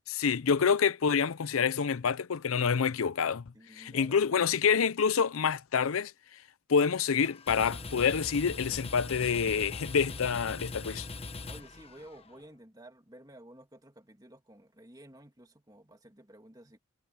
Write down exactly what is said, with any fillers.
Sí, yo creo que podríamos considerar esto un empate porque no nos hemos equivocado. Incluso, bueno, si quieres, incluso más tarde podemos seguir para poder decidir el desempate de, de esta, de esta quiz. Oye, sí, voy a, voy a intentar verme algunos que otros capítulos con relleno, incluso como para hacerte preguntas así